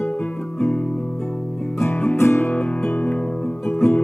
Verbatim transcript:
(no speech)